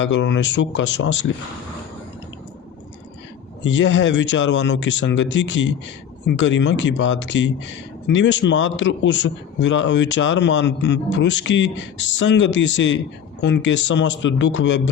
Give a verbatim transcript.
अगर उन्होंने सुख का श्वास लिया। यह है विचारवानों की संगति की गरिमा की बात की निमिष मात्र उस विचारमान पुरुष की संगति से उनके समस्त दुख व